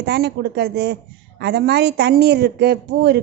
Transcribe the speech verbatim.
தானே கொடுக்கறது. அதை மாதிரி தண்ணீர் இருக்குது, பூ இருக்குது.